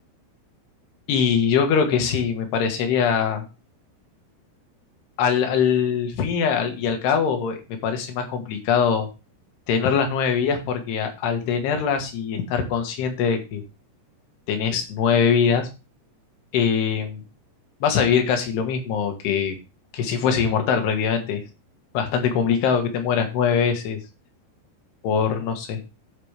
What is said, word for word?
Y yo creo que sí, me parecería, al, al fin y al, y al cabo, me parece más complicado tener las nueve vidas porque a- al tenerlas y estar consciente de que tenés nueve vidas, eh, vas a vivir casi lo mismo que, que si fuese inmortal prácticamente. Es bastante complicado que te mueras nueve veces por, no sé.